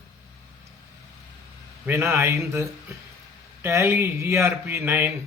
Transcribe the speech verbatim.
வினா ஐந்து. Tally E R B nine